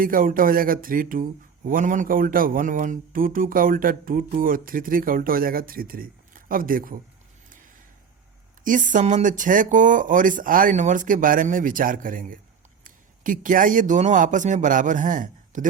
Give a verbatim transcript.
Three का उल्टा हो जाएगा थ्री टू, वन वन का उल्टा वन वन, टू टू का उल्टा टू टू और थ्री थ्री का उल्टा हो जाएगा थ्री थ्री। अब देखो इस संबंध छः को और इस आर इनवर्स के बारे में विचार करेंगे कि क्या ये दोनों आपस में बराबर हैं। तो